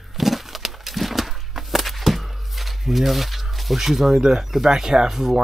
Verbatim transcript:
We have, oh, she's only the, the back half of one.